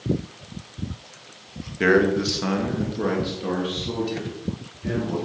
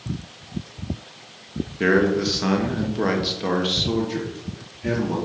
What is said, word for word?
There the sun and bright stars soldiered, emerald